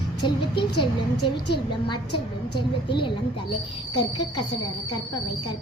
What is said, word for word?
செல்வத்தில் செல்வம் செவிச்செல்வம் மச்செல்வம் செல்வத்தில் எல்லாம் தலை கற்க கசடர கற்பவை கற்ப